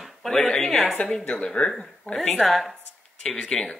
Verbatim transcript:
What are you looking at? Something delivered? What I is think that? Tavi's getting a